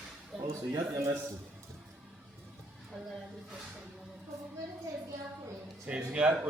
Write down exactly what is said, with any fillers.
Olsun, yat yemezsin. Tezgah koyayım. Tezgah koyayım.